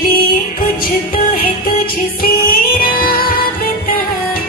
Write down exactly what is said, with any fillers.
कुछ तो है तुझसे